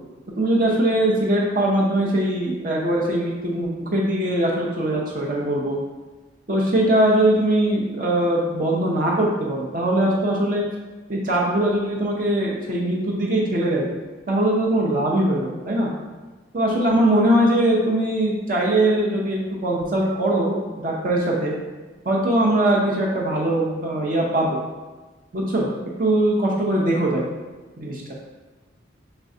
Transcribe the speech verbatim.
তুমি যদি আসলে সিগারেট খাওয়ার মাধ্যমে সেই একবারে সেই মৃত্যু মুখের দিকে আসলে চলে যাচ্ছ, এটাকে বলবো। তো সেটা যদি তুমি আহ, বন্ধ না করতে পারো, তাহলে আসলে আসলে এই চাপগুলো যদি তোমাকে সেই মৃত্যুর দিকেই ঠেলে দেয়, তাহলে তো কোনো লাভই হলো না, তাই না? তো আসলে আমার মনে হয় যে তুমি চাইলে যদি একটু কনসাল্ট করো ডাক্তারের সাথে, হয়তো আমরা কিছু একটা ভালো আহ, ইয়া পাবো। বুঝছো? একটু কষ্ট করে দেখো তাই জিনিসটা।